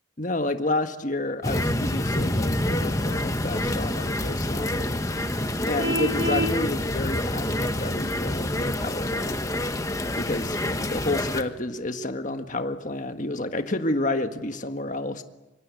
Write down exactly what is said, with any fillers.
No, like, last year, I was using some Photoshop for some and it was actually very odd that the that was one of the questions, because the whole script is is centered on the power plant. He was like, "I could rewrite it to be somewhere else."